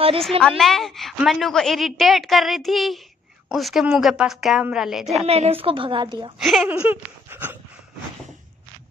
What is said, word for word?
और इसने अब मैं मन्नू को इरिटेट कर रही थी, उसके मुंह के पास कैमरा ले जाके मैंने इसको भगा दिया।